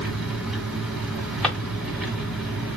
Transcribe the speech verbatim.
(no speech)